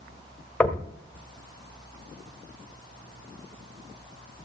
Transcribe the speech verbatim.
(no speech)